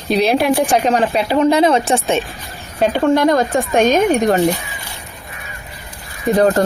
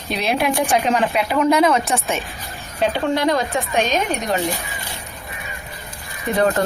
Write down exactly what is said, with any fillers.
ఇవేంటంటే చక్కగా మనం పెట్టకుండానే వచ్చేస్తాయి పెట్టకుండానే వచ్చేస్తాయి ఇదిగోండి ఇది ఒకటి